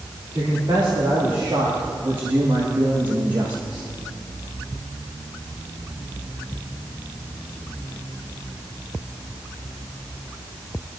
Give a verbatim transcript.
To confess that I was shocked was to view my feelings of injustice.